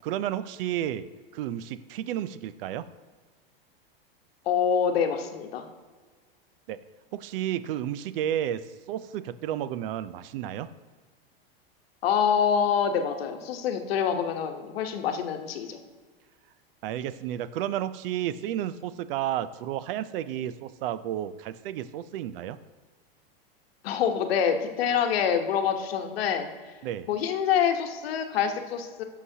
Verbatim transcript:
그러면 혹시 그 음식 튀긴 음식일까요? 어, 네, 맞습니다. 네. 혹시 그 음식에 소스 곁들여 먹으면 맛있나요? 아, 네, 맞아요. 소스 곁들여 먹으면 훨씬 맛있는 음식이죠. 알겠습니다. 그러면 혹시 쓰이는 소스가 주로 하얀색이 소스하고 갈색이 소스인가요? 어, 네, 디테일하게 물어봐 주셨는데, 네. 뭐 흰색 소스, 갈색 소스,